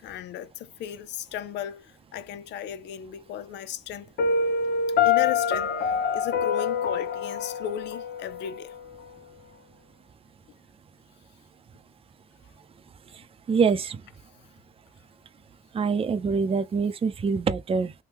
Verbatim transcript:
and it's a fail stumble. I can try again because my strength, inner strength, is a growing quality and slowly every day. Yes, I agree. That makes me feel better.